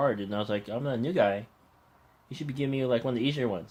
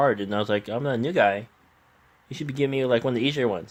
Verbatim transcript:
hard, and I was like, I'm not a new guy. You should be giving me like one of the easier ones.